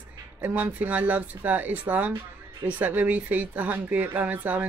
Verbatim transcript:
And one thing I loved about Islam is that when we feed the hungry at Ramadan